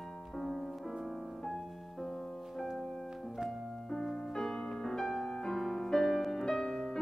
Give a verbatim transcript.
(no speech)